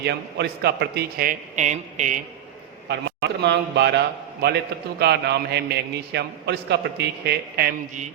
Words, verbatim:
और इसका प्रतीक है एन ए। परमाणु क्रमांक बारह वाले तत्व का नाम है मैग्नीशियम और इसका प्रतीक है एम जी।